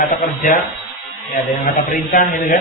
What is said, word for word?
kata kerja, ya dengan kata perintah gitu kan.